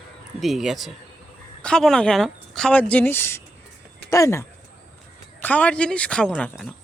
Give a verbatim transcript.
দিয়ে গেছে। খাবো না কেন? খাবার জিনিস, তাই না? খাওয়ার জিনিস খাবো না কেন?